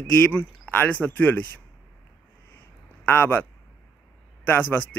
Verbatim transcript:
geben, alles natürlich. Aber das, was